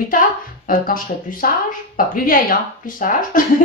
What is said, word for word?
Plus tard, euh, quand je serai plus sage, pas plus vieille, hein, plus sage,